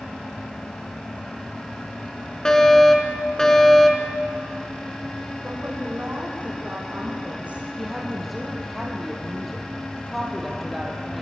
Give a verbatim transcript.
But when the lad had got on a horse, he had an observant academy of music, copied after that of France.